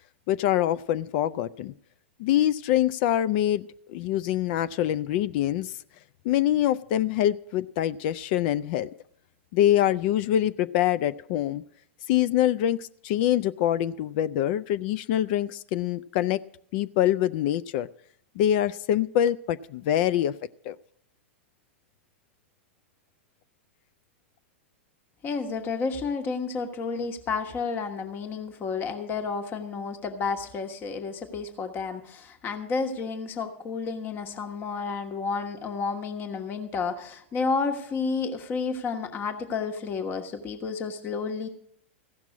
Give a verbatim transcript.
which are often forgotten. These drinks are made using natural ingredients. Many of them help with digestion and health. They are usually prepared at home. Seasonal drinks change according to weather. Traditional drinks can connect people with nature. They are simple but very effective. Yes, the traditional drinks are truly special and the meaningful. Elder often knows the best reci- recipes for them, and these drinks are cooling in a summer and warm, warming in a winter. They are free free from article flavors, so people so slowly